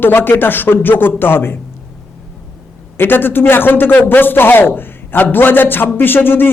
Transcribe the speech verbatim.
তোমাকে এটা সহ্য করতে হবে, এটাতে তুমি এখন থেকে অভ্যস্ত হও। আর দু হাজার ছাব্বিশে যদি